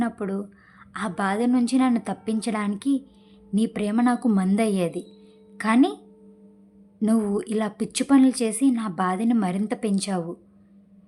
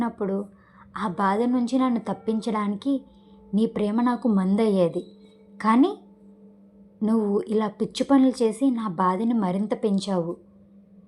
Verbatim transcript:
ఉన్నప్పుడు ఆ బాధ నుంచి నన్ను తప్పించడానికి నీ ప్రేమ నాకు మందయ్యేది. కానీ నువ్వు ఇలా పిచ్చి పనులు చేసి నా బాధని మరింత పెంచావు.